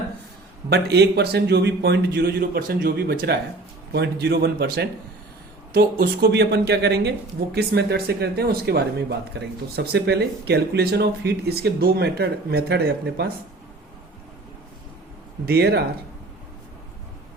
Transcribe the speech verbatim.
But एक percent जो भी पॉइंट जीरो जीरो परसेंट जो भी बच रहा है पॉइंट जीरो वन परसेंट, तो उसको भी अपन क्या करेंगे, वो किस मेथड से करते हैं उसके बारे में बात करेंगे। तो सबसे पहले कैलकुलेशन ऑफ हीट, इसके दो मेथड मेथड है अपने पास। There are